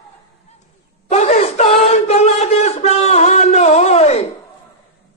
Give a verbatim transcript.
पाकिस्तान बांग्लादेश में हाल न हो